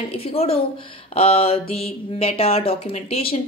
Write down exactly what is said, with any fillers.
And if you go to uh, the meta documentation